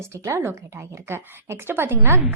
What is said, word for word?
டிஸ்ட்ரிக்ட்ல லொகேட் ஆகியிருக்கு. நெக்ஸ்ட் பாத்தீங்கன்னா